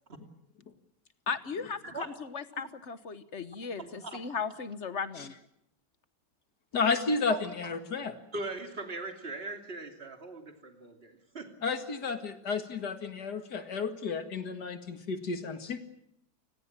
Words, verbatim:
Uh, you have to come to West Africa for a year to see how things are running. No, I see that in Eritrea. Well, he's from Eritrea. Eritrea is a whole different ballgame. I see that. In, I see that in Eritrea. Eritrea in the nineteen fifties and sixties.